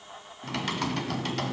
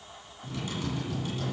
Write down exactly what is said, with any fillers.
(no speech)